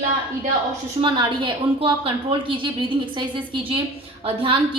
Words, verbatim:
ईडा और सुषमा नाड़ी है उनको आप कंट्रोल कीजिए, ब्रीदिंग एक्सरसाइजेस कीजिए, ध्यान